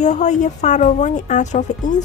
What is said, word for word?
گیاهای فراوانی اطراف این